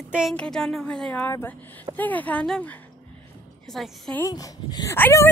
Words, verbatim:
I think, I don't know where they are, but I think I found them. Because I think, I know where